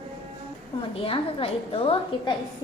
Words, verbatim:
Kemudian setelah itu kita isi